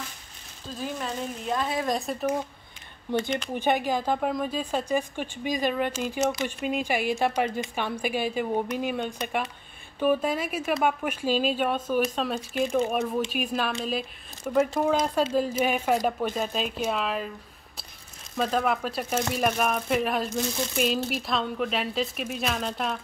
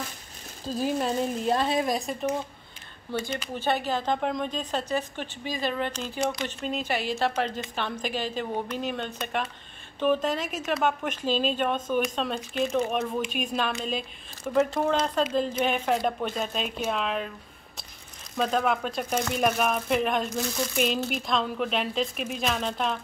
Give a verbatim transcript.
तो जी मैंने लिया है। वैसे तो मुझे पूछा गया था पर मुझे सचेस कुछ भी ज़रूरत नहीं थी और कुछ भी नहीं चाहिए था, पर जिस काम से गए थे वो भी नहीं मिल सका। तो होता है ना कि जब आप कुछ लेने जाओ सोच समझ के तो और वो चीज़ ना मिले तो फिर थोड़ा सा दिल जो है फेड अप हो जाता है कि यार मतलब आपको चक्कर भी लगा, फिर हस्बैंड को पेन भी था, उनको डेंटिस्ट के भी जाना था।